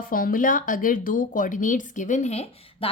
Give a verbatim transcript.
formula अगर दो coordinates given है